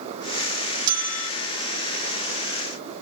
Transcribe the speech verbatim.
(no speech)